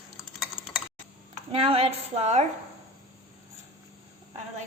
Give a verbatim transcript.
Now add flour. I like